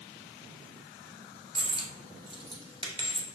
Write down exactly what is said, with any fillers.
(no speech)